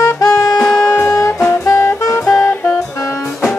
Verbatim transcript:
(no speech)